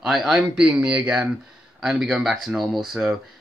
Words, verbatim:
I, I'm being me again. I'm going to be going back to normal, so